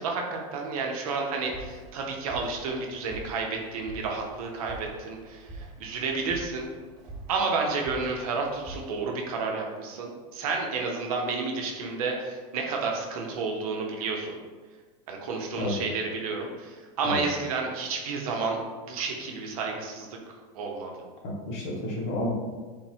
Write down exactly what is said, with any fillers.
Hakikaten yani şu an hani tabii ki alıştığın bir düzeni kaybettin, bir rahatlığı kaybettin. Üzülebilirsin. Ama bence gönlün ferah tutsun, doğru bir karar yapmışsın. Sen en azından benim ilişkimde ne kadar sıkıntı olduğunu biliyorsun. Yani konuştuğumuz evet. şeyleri biliyorum. Ama evet. eskiden hiçbir zaman bu şekil bir saygısızlık olmadı. İşte teşekkür ederim.